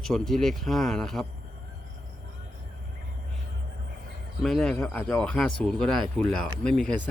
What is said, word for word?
ชนที่เลขห้านะครับไม่แน่ครับอาจจะออกห้าศูนย์ก็ได้พูดแล้วไม่มีใคร